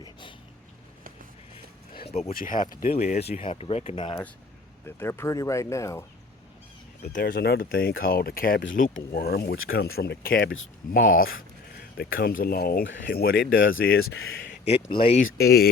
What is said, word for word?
But what you have to do is you have to recognize that they're pretty right now, but there's another thing called the cabbage looper worm, which comes from the cabbage moth that comes along, and what it does is it lays eggs.